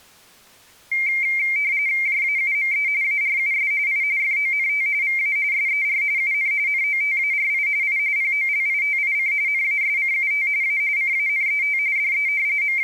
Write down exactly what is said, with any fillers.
(no speech)